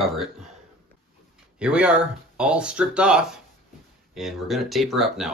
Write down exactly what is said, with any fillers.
cover it. Here we are, all stripped off, and we're gonna taper up now.